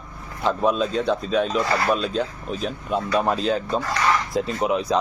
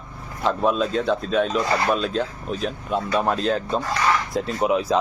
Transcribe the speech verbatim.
থাকবার লাগিয়া, যাত্রীরা আইলো থাকবার লাগিয়া। ওই যে রামদা মারিয়া একদম সেটিং করা হয়েছে।